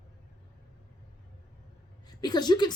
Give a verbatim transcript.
Because you can